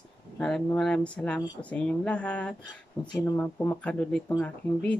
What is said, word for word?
Maraming maraming salamat po sa inyong lahat. Kung sino man po makanood nitong aking video.